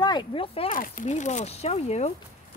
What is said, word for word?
Right, real fast, we will show you